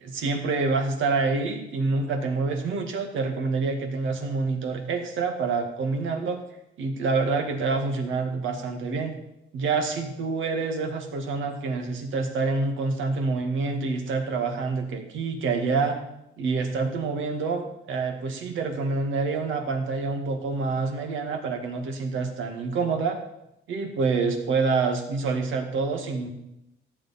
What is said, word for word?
siempre vas a estar ahí y nunca te mueves mucho, te recomendaría que tengas un monitor extra para combinarlo y la verdad que te va a funcionar bastante bien. Ya si tú eres de esas personas que necesita estar en un constante movimiento y estar trabajando que aquí, que allá y estarte moviendo, eh, pues sí, te recomendaría una pantalla un poco más mediana para que no te sientas tan incómoda y pues puedas visualizar todo sin